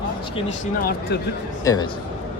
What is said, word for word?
İç genişliğini arttırdık. Evet.